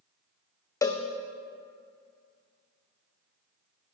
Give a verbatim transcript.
(no speech)